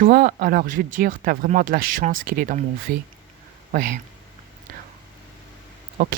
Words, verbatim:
Tu vois, alors je vais te dire, tu as vraiment de la chance qu'il est dans mon V. Ouais. Ok.